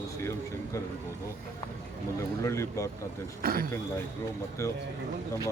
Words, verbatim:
C M Shankar ಇರ್ಬೋದು, ಆಮೇಲೆ ಉಳ್ಳಳ್ಳಿ ಬ್ಲಾಕ್ನ ಅಧ್ಯಕ್ಷರು, ಸೆಕೆಂಡ್ ನಾಯಕರು ಮತ್ತು ನಮ್ಮ